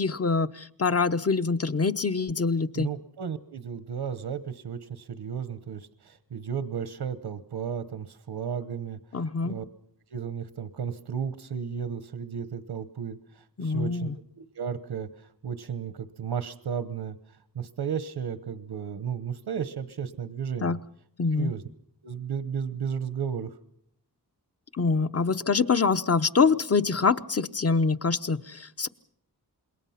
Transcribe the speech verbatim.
их, э, парадов или в интернете видел ли ты? Ну, кто не видел, да, записи очень серьёзно. То есть идёт большая толпа там с флагами, Ага. э, какие-то у них там конструкции едут среди этой толпы. Всё очень М. яркое, очень как-то масштабное. Настоящее, как бы, ну, настоящее общественное движение. Так, поняла. Серьёзно, с бе без без разговоров. О, а вот скажи, пожалуйста, а в что вот в этих акциях те, мне кажется, с